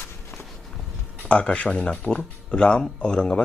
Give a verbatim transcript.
Akashvani Nagpur, Ram Aurangabad.